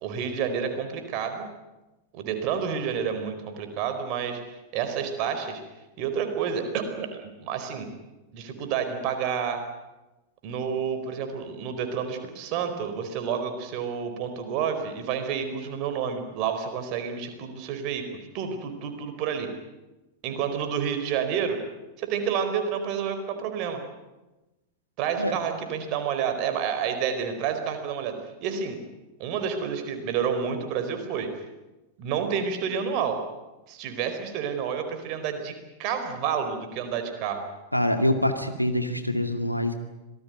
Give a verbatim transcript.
o Rio de Janeiro é complicado, o Detran do Rio de Janeiro é muito complicado, mas essas taxas... E outra coisa, assim, dificuldade em pagar, no, por exemplo, no Detran do Espírito Santo, você loga com o seu ponto .gov e vai em veículos no meu nome. Lá você consegue emitir tudo dos seus veículos, tudo, tudo, tudo, tudo por ali. Enquanto no do Rio de Janeiro, você tem que ir lá no Detran para resolver qualquer problema. Traz o carro aqui para a gente dar uma olhada. É a ideia dele, traz o carro para dar uma olhada. E assim, uma das coisas que melhorou muito o Brasil foi, não tem vistoria anual. Se tivesse vistoria anual, eu preferia andar de cavalo do que andar de carro. Ah, eu participei das vistorias anuais